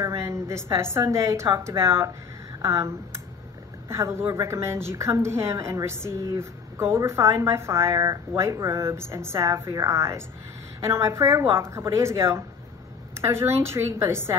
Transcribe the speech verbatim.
sermon this past Sunday talked about um, how the Lord recommends you come to him and receive gold refined by fire, white robes, and salve for your eyes. And on my prayer walk a couple days ago, I was really intrigued by the salve